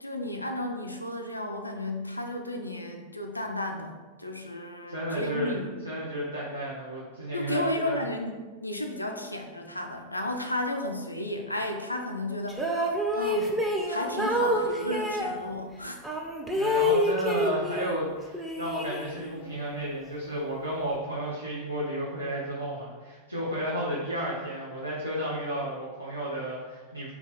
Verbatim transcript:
就你按照你说的这样，我感觉他就对你就淡淡的，就是真的就是给你真的就是淡淡的。我之前跟就给我一种他觉得，感觉你，你是比较舔着他的，然后他就很随意，哎，他可能觉得，Don't leave 嗯，me 还挺好的，你 alone 会很舔 here. 着我。I'm 然后真的 begging 还 you, 有让我感觉心里 please. 不平衡的一点，就是我跟我朋友去英国旅游回来之后嘛，就回来后的第二天，我在车上遇到了我朋友的女